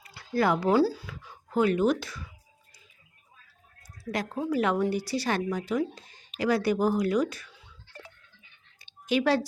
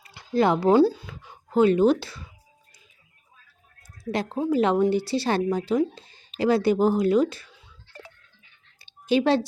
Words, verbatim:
লবণ, হলুদ, দেখো লবণ দিচ্ছি স্বাদ মতন, এবার দেব হলুদ। এবার